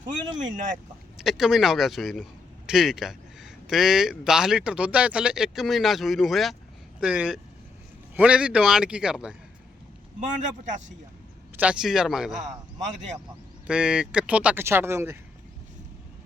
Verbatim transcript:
ਸੂਈ ਨੂੰ ਮਹੀਨਾ ਇੱਕ ਇੱਕ ਮਹੀਨਾ ਹੋ ਗਿਆ ਸੂਈ ਨੂੰ। ਠੀਕ ਹੈ। ਤੇ ਦਸ ਲੀਟਰ ਦੁੱਧ ਹੈ ਥੱਲੇ, ਇੱਕ ਮਹੀਨਾ ਸੂਈ ਨੂੰ ਹੋਇਆ। ਤੇ ਹੁਣ ਇਹਦੀ ਡਿਮਾਂਡ ਕੀ ਕਰਦਾ? ਮੰਗਦਾ ਪਚਾਸੀ ਹਜ਼ਾਰ ਪਚਾਸੀ ਹਜ਼ਾਰ ਮੰਗਦਾ। ਹਾਂ ਮੰਗਦੇ ਆਪਾਂ। ਤੇ ਕਿੱਥੋਂ ਤੱਕ ਛੱਡ ਦਿਓਗੇ?